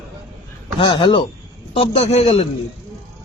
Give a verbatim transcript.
হ্যাঁ হ্যালো, তবদা খেয়ে গেলেন নি?